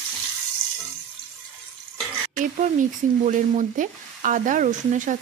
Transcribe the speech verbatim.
এরপর মিক্সিং বোলের মধ্যে আদা রসুনের সাথে